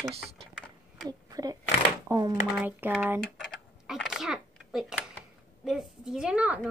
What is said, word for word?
just like put it. Oh my god. I can't, like, this, these are not normal.